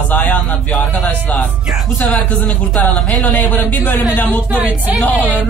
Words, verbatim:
Kazayı anlatıyor arkadaşlar. Bu sefer kızını kurtaralım. Hello Neighbor'ın bir bölümüne mutlu bitsin ne olur.